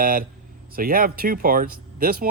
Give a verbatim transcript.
So you have two parts. This one